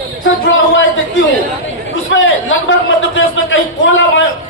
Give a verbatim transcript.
से जुड़ा हुआ है। देखती हूँ उसमें लगभग मध्य प्रदेश में कहीं कोला